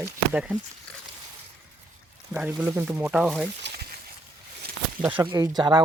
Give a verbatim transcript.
দেখেন গাড়িগুলো কিন্তু মোটাও হয়। দর্শক, এই যারা